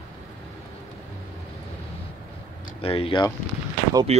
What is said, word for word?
There you go. Hope you